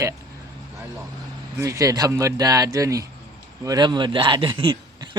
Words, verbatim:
ไม่ใช่ธรรมดาด้วยนี่ไม่ธรรมดาด้วยนี่